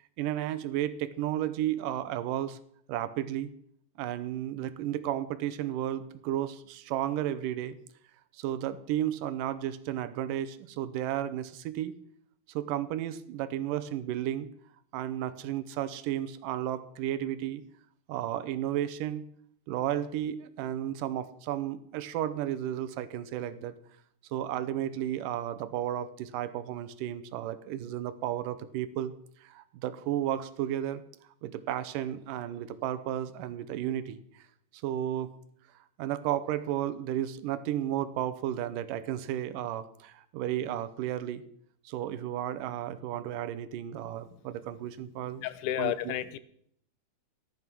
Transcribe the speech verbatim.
in an age where technology uh, evolves rapidly and like in the competition world grows stronger every day, so the teams are not just an advantage, so they are a necessity. So companies that invest in building and nurturing such teams unlock creativity, uh, innovation, loyalty, and some of some extraordinary results, I can say like that. So ultimately, uh, the power of these high performance teams are like is in the power of the people that who works together with the passion and with the purpose and with the unity. So in the corporate world there is nothing more powerful than that, I can say uh, very uh, clearly. So if you want uh, if you want to add anything uh, for the conclusion part Definitely, uh, point, please. definitely.